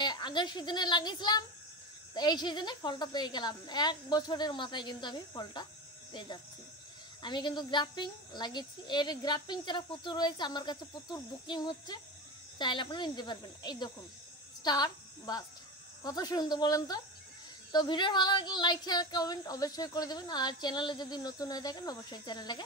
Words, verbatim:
আগের সিজনে লাগিয়েছিলাম, তো এই সিজনে ফলটা পেয়ে গেলাম। এক বছরের মাথায় কিন্তু আমি ফলটা পেয়ে যাচ্ছি। আমি কিন্তু গ্রাফটিং লাগিয়েছি, এর গ্রাফটিং চারা প্রচুর রয়েছে, আমার কাছে প্রচুর বুকিং হচ্ছে, চাইলে আপনারা নিতে পারবেন। এই দেখুন স্টার বাস্ট, কত সুন্দর বলেন তো। তো ভিডিও ভালো লাগলে লাইক শেয়ার কমেন্ট অবশ্যই করে দেবেন, আর চ্যানেলে যদি নতুন হয়ে থাকেন অবশ্যই চ্যানেলটাকে